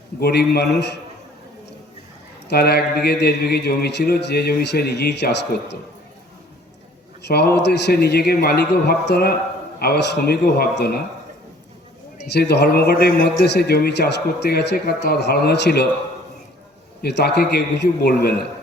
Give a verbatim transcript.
গরিব মানুষ, তার এক বিঘে দেড় বিঘে জমি ছিল, যে জমি সে নিজেই চাষ করত। স্বভাবতই সে নিজেকে মালিকও ভাবতো না, আবার শ্রমিকও ভাবতো না। সেই ধর্মঘটের মধ্যে সে জমি চাষ করতে গেছে, তার ধারণা ছিল যে তাকে কেউ কিছু বলবে না।